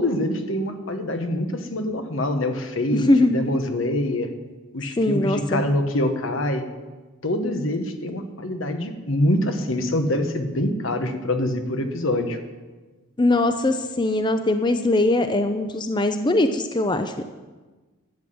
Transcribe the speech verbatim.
eles têm uma qualidade muito acima do normal, né? O Fate, o Demon Slayer, os Sim, filmes de nossa. Kara no Kyokai, todos eles têm uma qualidade muito acima. Isso deve ser bem caro de produzir por episódio. Nossa, sim, nossa, Demon Slayer é um dos mais bonitos que eu acho.